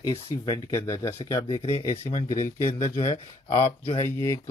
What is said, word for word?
AC vent के अंदर। जैसे कि आप देख रहे हैं एसी वेंट ग्रिल के अंदर जो है आप जो है ये